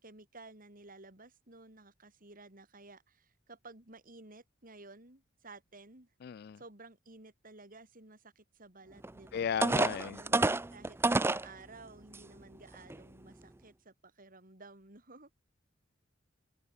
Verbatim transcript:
chemical na nilalabas nun, nakakasira na. Kaya kapag mainit ngayon sa'tin, Mm. sobrang init talaga, as in masakit sa balat, 'di ba? Kaya nga, eh. Kahit anong araw, hindi naman gaanong masakit sa pakiramdam, 'no?